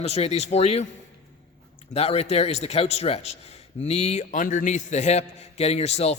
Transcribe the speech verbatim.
Demonstrate these for you. That right there is the couch stretch. Knee underneath the hip, getting yourself